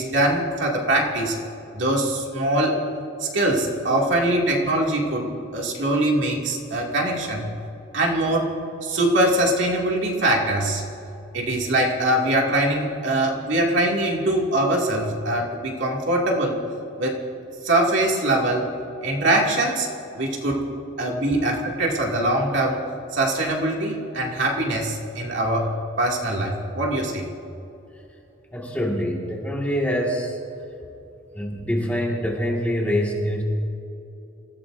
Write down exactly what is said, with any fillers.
done for the practice. Those small skills, often technology could uh, slowly makes a connection and more super sustainability factors. It is like uh, we are trying, uh, we are trying into ourselves uh, to be comfortable with surface level interactions, which could uh, be affected for the long term sustainability and happiness in our personal life. What do you say? Absolutely. Technology has uh, defined, definitely raised new